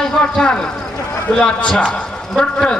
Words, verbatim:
अच्छा डॉक्टर